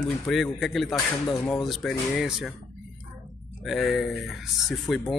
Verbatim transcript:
do emprego, o que é que ele está achando das novas experiências, é, se foi bom